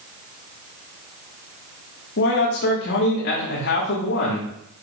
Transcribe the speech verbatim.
Why not start counting at half of one?